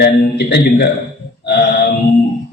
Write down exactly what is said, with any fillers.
Dan kita juga um,